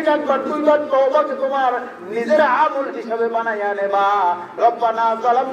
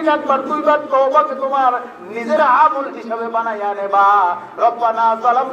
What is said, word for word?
একবার দুইবার তওবাকে তোমার নিজের আমল হিসাবে বানাইয়া নেবা। রব্বানা যালাম